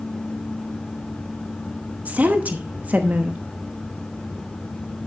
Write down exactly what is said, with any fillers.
Seventy, said Moon.